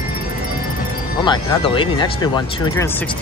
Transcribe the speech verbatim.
Oh my god, the lady next to me won two hundred sixty